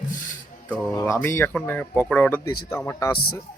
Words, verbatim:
তো আমি এখন পকোড়া অর্ডার দিয়েছি, তো আমারটা আসছে।